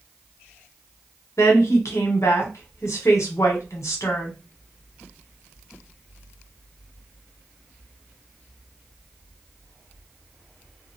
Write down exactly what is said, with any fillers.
Then he came back, his face white and stern.